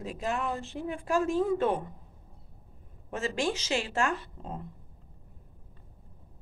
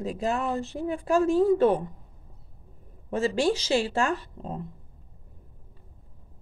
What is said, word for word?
Legal, gente, vai ficar lindo. Vou fazer bem cheio, tá? Ó.